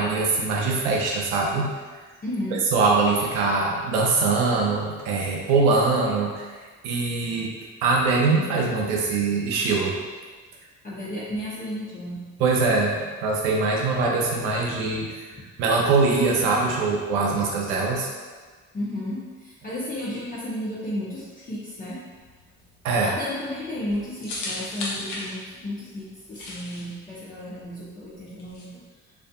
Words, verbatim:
assim, mais de festa, sabe? O Uhum. pessoal ali ficar dançando, é, pulando. E a Adele não faz muito esse estilo. A dele é minha Flintstone. Pois é, elas têm mais uma vibe assim, mais de melancolia, sabe? Tipo, as músicas delas. Uhum. Mas assim, eu digo que essa menina tem muitos hits, né? A É, Adele também tem muitos hits, né? Essa menina tem muitos, muitos hits, assim, que essa galera usa pra oitenta e nove.